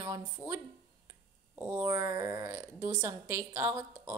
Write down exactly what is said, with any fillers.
own food or do some takeout